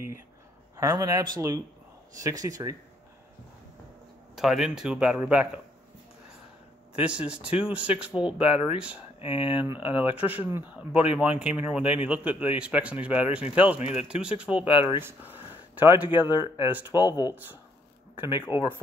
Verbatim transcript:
the Harman Absolute sixty-three tied into a battery backup. This is two six volt batteries, and an electrician buddy of mine came in here one day and he looked at the specs on these batteries, and he tells me that two six volt batteries tied together as twelve volts can make over